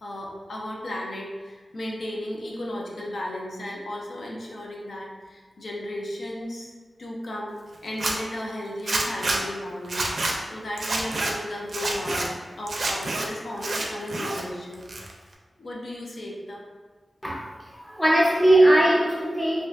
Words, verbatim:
uh, our planet, maintaining ecological balance, and also ensuring that generations to come inherit a healthy and thriving environment, so that we are building a good uh, of uh, responsible coming generation. What do you say, Ekta? Honestly, I used to think